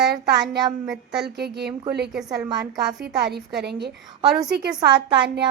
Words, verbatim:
तान्या मित्तल के गेम को लेकर सलमान काफ़ी तारीफ़ करेंगे और उसी के साथ तान्या